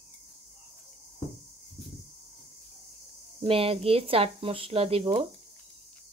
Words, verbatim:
Maggi chaat masala দিব